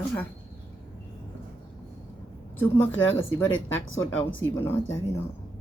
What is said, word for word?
นะคะซุปมะเขือกับสีบะเด็ดตักสดเอาสีบะน้อจ้าพี่น้อง